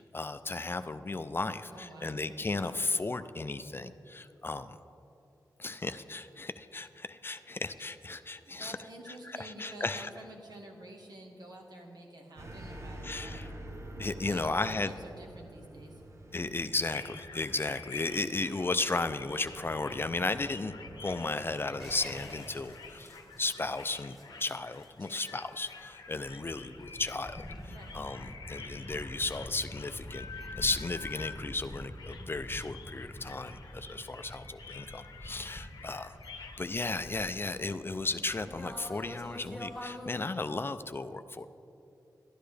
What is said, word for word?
uh, to have a real life, and they can't afford anything. Um, That's interesting because I'm from a generation go out there and make it happen no matter what. y- you know, I had Relationships are different these days. E exactly, exactly. It it it what's driving you? What's your priority? I mean, I didn't pull my head out of the sand until spouse and child, well, spouse, and then really with child. Right. Um, and, and there you saw a significant a significant increase over an, a very short period of time as, as far as household income. Uh, but yeah, yeah, yeah, it, it was a trip. I'm like forty hours a week. Man, I'd have loved to have worked for